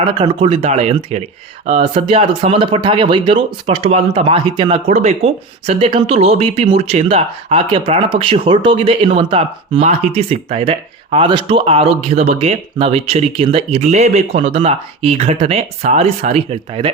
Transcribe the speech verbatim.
ಹಣ ಕಂಡುಕೊಂಡಿದ್ದಾಳೆ ಅಂತ ಹೇಳಿ ಸದ್ಯ ಅದಕ್ಕೆ ಸಂಬಂಧಪಟ್ಟ ಹಾಗೆ ವೈದ್ಯರು ಸ್ಪಷ್ಟವಾದಂಥ ಮಾಹಿತಿಯನ್ನು ಕೊಡಬೇಕು. ಸದ್ಯಕ್ಕಂತೂ ಲೋ ಬಿ ಪಿ ಮೂರ್ಛೆಯಿಂದ ಆಕೆಯ ಪ್ರಾಣ ಪಕ್ಷಿ ಹೊರಟೋಗಿದೆ ಎನ್ನುವಂಥ ಮಾಹಿತಿ ಸಿಗ್ತಾ ಇದೆ. ಆದಷ್ಟು ಆರೋಗ್ಯದ ಬಗ್ಗೆ ನಾವು ಎಚ್ಚರಿಕೆಯಿಂದ ಇರಲೇಬೇಕು ಅನ್ನೋದನ್ನು ಈ ಘಟನೆ ಸಾರಿ ಸಾರಿ ಹೇಳ್ತಾ ಇದೆ.